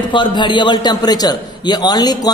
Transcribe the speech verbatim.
for variable temperature, ये only